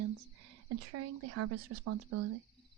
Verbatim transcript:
and sharing the harvest responsibility.